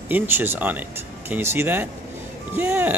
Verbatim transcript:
inches on it. Can you see that? Yeah.